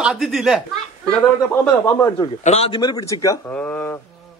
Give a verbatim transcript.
ആദ്യത്തില്ലേ പിന്നെ അതേപോലത്തെ പാമ്പ പാമ്പ കാണിച്ചു കൊടുക്കും എടാ ആദ്യമേ പിടിച്ചിക്ക